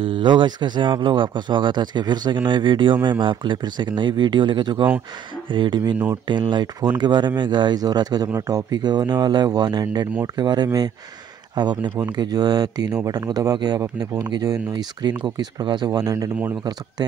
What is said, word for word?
Hello guys, कैसे हैं आप लोग। आपका स्वागत है आज के फिर से एक नए वीडियो में। मैं आपके लिए फिर से एक नई वीडियो लेकर चुका हूं Redmi note ten light phone के बारे में गाइस। और आज का जो अपना टॉपिक होने वाला है वन हैंडेड मोड के बारे में। आप अपने फ़ोन के जो है तीनों बटन को दबा के आप अपने फ़ोन की जो है स्क्रीन को किस प्रकार से वन हैंडेड मोड में कर सकते हैं।